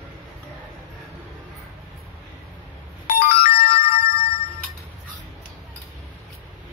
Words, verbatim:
(no speech)